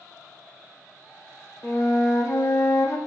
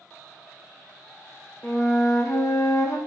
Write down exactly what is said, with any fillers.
(no speech)